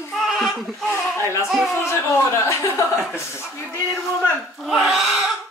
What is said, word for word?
Hij laat me van zijn woorden. You did it, woman.